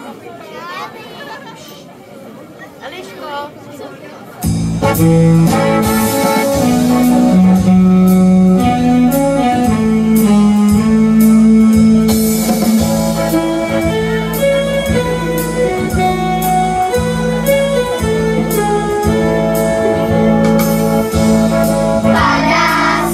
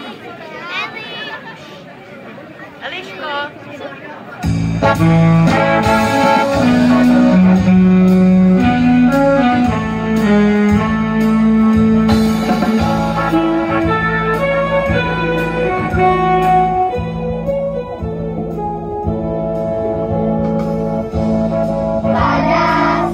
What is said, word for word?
Eliško!